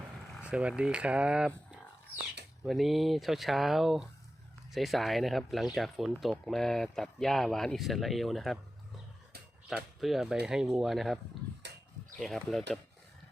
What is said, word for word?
สวัสดีครับวันนี้เช้าเช้าสายๆนะครับหลังจากฝนตกมาตัดหญ้าหวานอิสราเอลนะครับตัดเพื่อไปให้วัวนะครับนี่ครับเราจะ